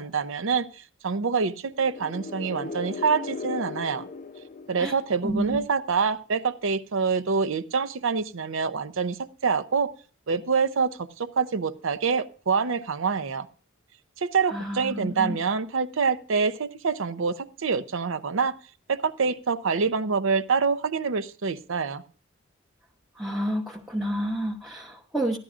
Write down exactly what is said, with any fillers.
한다면은 정보가 유출될 가능성이 완전히 사라지지는 않아요. 그래서 대부분 음. 회사가 백업 데이터도 일정 시간이 지나면 완전히 삭제하고 외부에서 접속하지 못하게 보안을 강화해요. 실제로 걱정이 아. 된다면 탈퇴할 때 세세 정보 삭제 요청을 하거나 백업 데이터 관리 방법을 따로 확인해 볼 수도 있어요. 아 그렇구나. 어 요즘